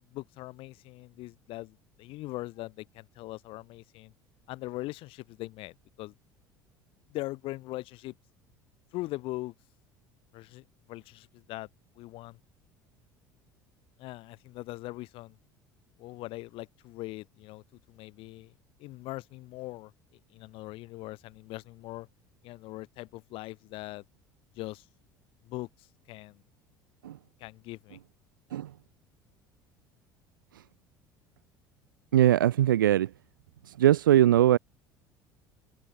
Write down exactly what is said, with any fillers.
books are amazing. This that the universe that they can tell us are amazing, and the relationships they made, because there are great relationships through the books, relation- relationships that we want. Uh, I think that that's the reason wh- what I like to read. You know, to to maybe immerse me more i- in another universe and immerse me more in another type of lives that just books can can give me. Yeah, I think I get it. Just so you know,